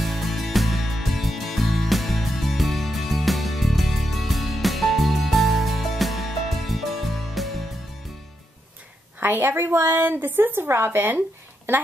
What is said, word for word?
Hi everyone, this is Robin.